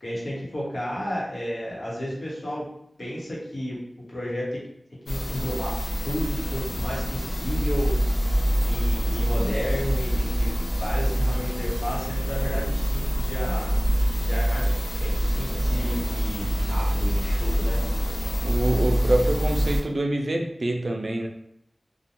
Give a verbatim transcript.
que a gente tem que focar, é, às vezes o pessoal pensa que o projeto tem, tem que englobar tudo que for o mais possível e, e moderno e, e várias ferramentas de interface, mas na verdade simples já, já é mais simples e, e rápido e enxuto, né? O, o próprio conceito do M V P também, né?